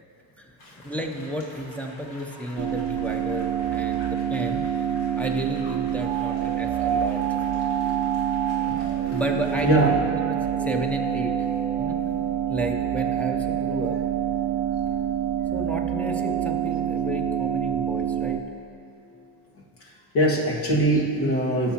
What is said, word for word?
Like what example you see now, the divider and the pen. I really need that not as a lot, but but I don't Yeah, know seven and eight. You know, like when I also grew up. So naughtiness is something very common in boys, right? yes, actually, uh,